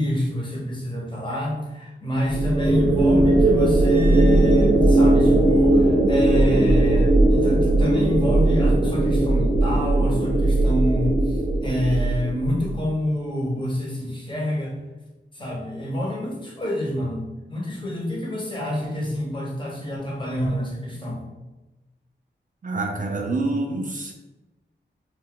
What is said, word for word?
que você precisa estar lá, mas também envolve que você, sabe, tipo, é, também envolve a sua questão mental, a sua questão, é, muito como você se enxerga, sabe? Envolve muitas coisas, mano. Muitas coisas. O que que você acha que, assim, pode estar te atrapalhando nessa questão? Ah, cara, não, não sei.